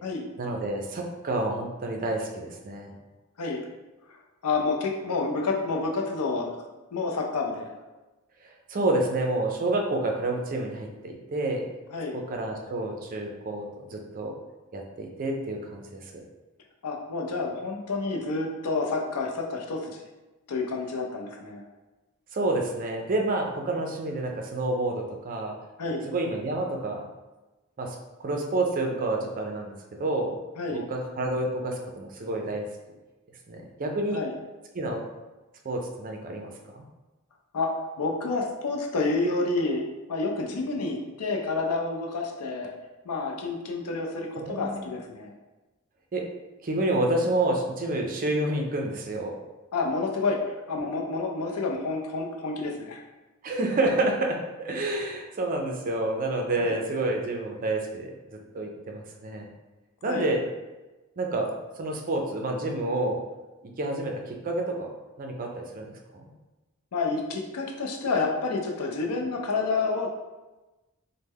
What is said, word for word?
はい。なので、サッカーはほんとに大好きですね。はい。ああ、もうけもう、部かもう部活動は、もうサッカー部で。そうですね、もう小学校からクラブチームに入っていて、はい。そこから小中高とずっとやっていてっていう感じです。あ、もうじゃあ、ほんとにずっとサッカーサッカー一筋という感じだったんですね。そうですね。で、まあ、他の趣味でなんかスノーボードとか、はい。すごい今山とか、ま、すこれをスポーツと呼ぶかはちょっとあれなんですけど、はい。動か体を動かすこともすごい大好きですね。逆にはい。好きなスポーツって何かありますか？あ、僕はスポーツというより、ま、よくジムに行って体を動かして、まあ、筋筋トレをするこあとが好きですあ。ね。え、奇遇にも私もしジム週よん行くんですよ。あ、ものすごい、あ、ももものものすごいもうほんほん本気ですね。そうなんですよ。なので、はい。すごいジムも大好きでずっと行ってますね。なんはい。で、なんかそのスポーツ、ま、ジムを行き始めたきっかけとか、何かあったりするんですか？まあ、いきっかけとしてはやっぱりちょっと自分の体を